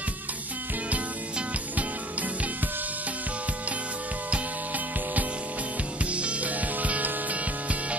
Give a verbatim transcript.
(no speech)